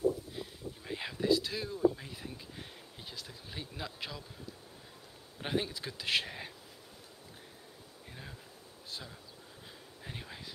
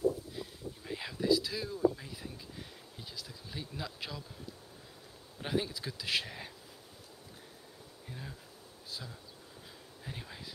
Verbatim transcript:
You may have this too, or you may think he's just a complete nut job. But I think it's good to share, you know. So, anyways.